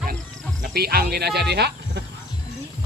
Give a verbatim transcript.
Napiang gina siya diha.